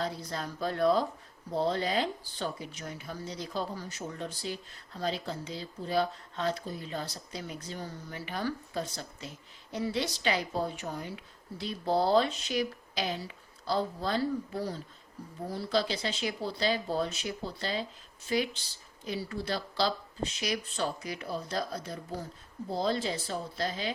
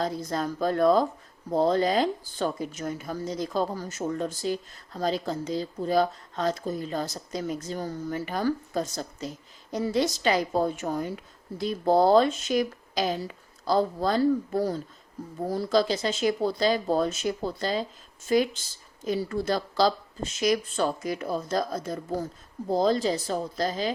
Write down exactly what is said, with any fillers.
Are example of ball and socket joint. हमने देखा होगा हम शोल्डर से हमारे कंधे पूरा हाथ को हिला सकते हैं, मैक्सिमम मूवमेंट हम कर सकते हैं। In this type of joint the ball shape end of one bone, bone का कैसा शेप होता है, बॉल शेप होता है, fits into the cup shape socket of the other bone, ball जैसा होता है